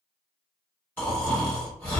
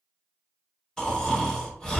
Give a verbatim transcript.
(no speech)